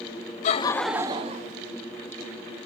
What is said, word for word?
(no speech)